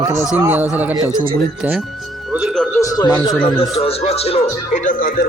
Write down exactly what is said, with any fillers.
নিয়ে আসে এলাকাটা বুঝতে মানুষ মানুষ